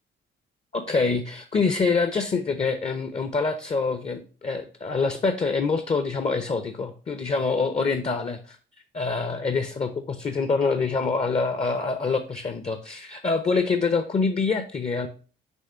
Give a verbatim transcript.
Ok, quindi se ha già sentito che è un, è un palazzo che è- all'aspetto è molto, diciamo, esotico, più, diciamo, o- orientale, eh, ed è stato co- costruito intorno, diciamo, al- a- all'Ottocento. Eh, vuole che vedo alcuni biglietti che ha?